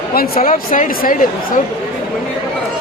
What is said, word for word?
ಒಂದು ಸ್ವಲ್ಪ side side ಸ್ವಲ್ಪ